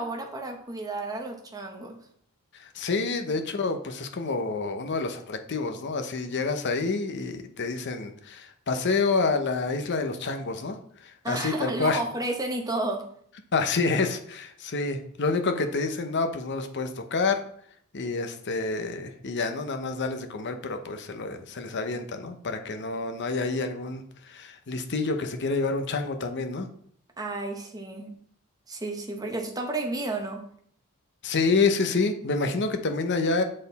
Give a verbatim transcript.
ahora para cuidar a los changos. Sí, de hecho, pues es como uno de los atractivos, ¿no? Así llegas ahí y te dicen, paseo a la isla de los changos, ¿no? Así tal Los cual. ofrecen y todo. Así es, sí. Lo único que te dicen, no, pues no los puedes tocar y este, y ya, ¿no? Nada más darles de comer, pero pues se, lo- se les avienta, ¿no? Para que no, no haya ahí algún listillo que se quiera llevar un chango también, ¿no? Ay, sí. Sí, sí, porque eso está prohibido, ¿no? Sí, sí, sí. Me imagino que también allá